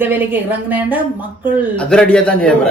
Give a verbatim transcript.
வேலைக்கு இறங்குனேன்னா மக்கள் அதிரடியா தான்